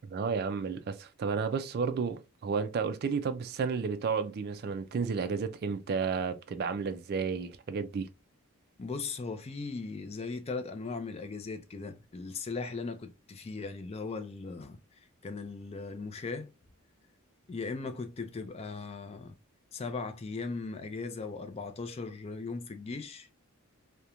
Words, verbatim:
اه يا عم للأسف. طب أنا بس برضو، هو أنت قلت لي طب السنة اللي بتقعد دي مثلا تنزل أجازات إمتى؟ بتبقى عاملة إزاي الحاجات دي؟ بص، هو في زي ثلاث انواع من الاجازات كده. السلاح اللي انا كنت فيه يعني اللي هو ال... كان ال- المشاة. يا اما كنت بتبقى سبعة ايام اجازة واربعتاشر يوم في الجيش.